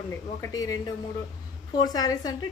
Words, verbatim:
ఒకటి రెండు మూడు ఫోర్ శారీస్ అంటే